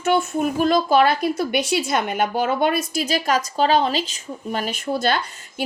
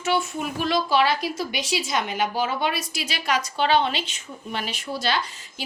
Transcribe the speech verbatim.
ছোটো ফুলগুলো করা কিন্তু বেশি ঝামেলা, বড় বড় স্টেজে কাজ করা অনেক মানে সোজা।